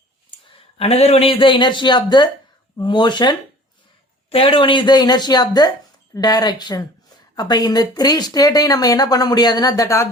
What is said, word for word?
Another one is the inertia of the motion. Third one is the inertia of the direction. அப்ப இந்த three state ஐ நம்ம என்ன பண்ண முடியாதுன்னா that